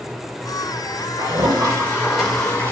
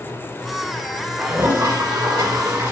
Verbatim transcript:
(no speech)